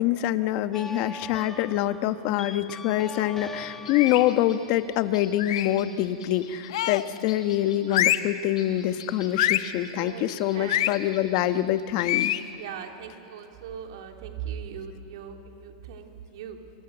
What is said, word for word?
things, and uh, we have shared a lot of uh, rituals and know about that uh, wedding more deeply. That's the really wonderful thing in this conversation. Thank you so much for your valuable time. Yeah, thank you also. Uh, thank you, you, you, you, thank you.